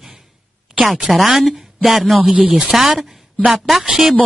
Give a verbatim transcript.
که اکثراً در ناحیه سر و بخش